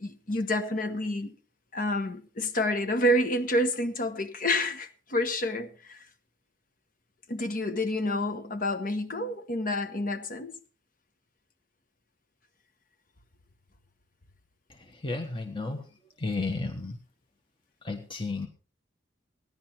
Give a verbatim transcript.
y- you definitely um, started a very interesting topic for sure. Did you did you know about Mexico in that in that sense? Yeah, I know. Um, I think